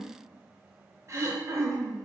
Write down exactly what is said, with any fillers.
(no speech)